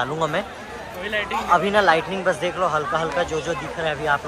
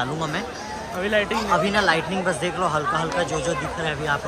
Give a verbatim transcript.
डालूंगा मैं अभी ना लाइटनिंग, बस देख लो हल्का हल्का जो जो दिख रहा है अभी आप